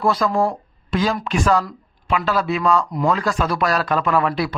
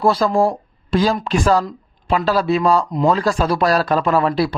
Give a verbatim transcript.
కోసము పీఎం కిసాన్, పంటల బీమా, మౌలిక సదుపాయాల కల్పన వంటి